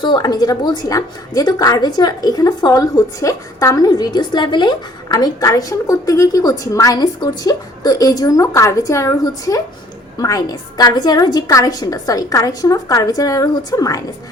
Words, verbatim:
So আমি যেটা বলছিলাম, যেহেতু কার্ভেচার এখানে ফল হচ্ছে, তার মানে রিডিউস লেভেলে আমি কারেকশন করতে গিয়ে কী করছি, মাইনাস করছি। তো এই জন্য কার্ভেচার এরর হচ্ছে মাইনাস, কার্ভেচার এরর যে কারেকশনটা, sorry correction of curvature error হচ্ছে মাইনাস।